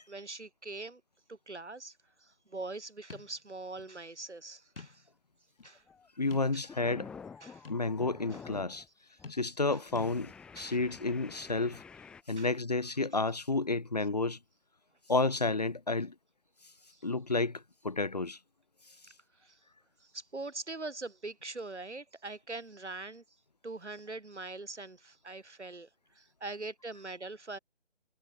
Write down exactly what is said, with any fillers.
When she came to class, boys become small mice. We once had mango in class. Sister found seeds in shelf and next day she asked who ate mangoes. All silent, I look like potatoes. Sports day was a big show, right? I can run two hundred miles and f- I fell. I get a medal for